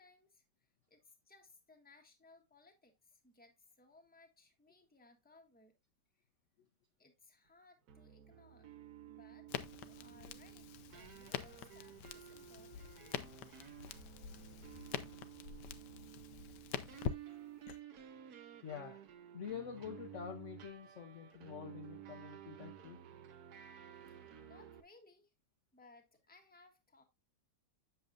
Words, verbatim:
Sometimes it's just the national politics gets so much media cover. It's hard to ignore, but you are right. Local stuff is important. Yeah. Do you ever go to town meetings or get involved in community life too? Not really, but I have thought.